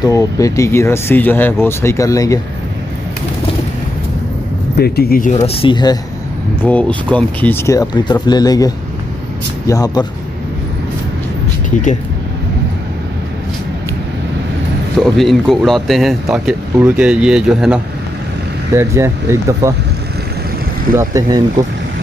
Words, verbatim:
तो पेटी की रस्सी जो है वो सही कर लेंगे। पेटी की जो रस्सी है वो उसको हम खींच के अपनी तरफ ले लेंगे यहाँ पर, ठीक है। तो अभी इनको उड़ाते हैं ताकि उड़ के ये जो है ना बैठ जाएं। एक दफ़ा उड़ाते हैं इनको।